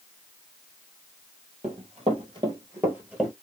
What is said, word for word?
(no speech)